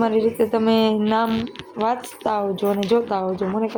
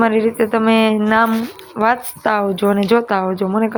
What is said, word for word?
મારી રીતે તમે નામ વાંચતા આવજો અને જોતા આવજો. મને